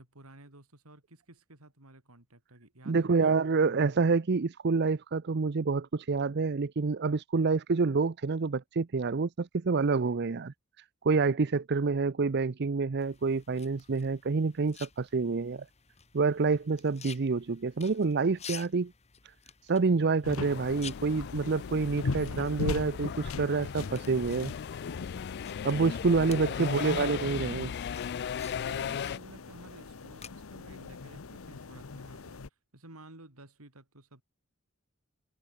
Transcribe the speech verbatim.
पुराने दोस्तों से और किस किस के साथ तुम्हारे कांटेक्ट है, याद है देखो कुछ? यार, ऐसा है कि स्कूल लाइफ का तो मुझे बहुत कुछ याद है, लेकिन अब स्कूल लाइफ के जो लोग थे ना, जो बच्चे थे यार, वो सब के सब अलग हो गए यार। कोई आईटी सेक्टर में है, कोई बैंकिंग में है, कोई फाइनेंस में है, कहीं ना कहीं सब फंसे हुए हैं यार। वर्क लाइफ में सब बिजी हो चुके हैं, समझ लो लाइफ यार एक। सब इंजॉय कर रहे हैं भाई, कोई मतलब कोई नीट का एग्जाम दे रहा है, कोई कुछ कर रहा है, सब फंसे हुए हैं। अब वो स्कूल वाले बच्चे भोले भाले नहीं रहे। तुम्हारे स्कूल स्कूल भी एक जगह है ना, लेकिन थोड़ा सा जैसे मान लो दसवीं तक तो सब